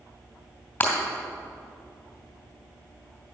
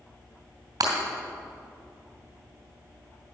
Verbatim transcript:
(no speech)